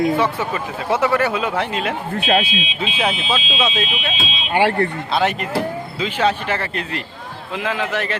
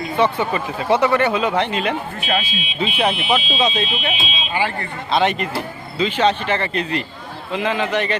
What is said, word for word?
চকচক করতেছে। কত করে হলো ভাই নিলেন? দুইশো আশি। দুইশো আশি। কতটুকু আছে এইটুকে? আড়াই কেজি। আড়াই কেজি দুইশো আশি টাকা কেজি। অন্যান্য জায়গায়